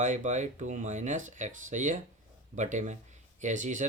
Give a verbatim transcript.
Y by two minus x, सही है, बटे में। ऐसी सर